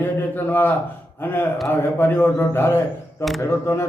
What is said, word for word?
વાળા અને આ વેપારીઓ જો ધારે તો ખેડૂતોને